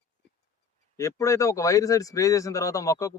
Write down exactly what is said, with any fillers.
ఎప్పుడైతే ఒక వైరసైడ్ స్ప్రే చేసిన తర్వాత మొక్కకు